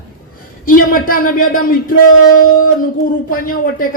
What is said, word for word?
Iya mata Nabi Adam itu nunggu rupanya watek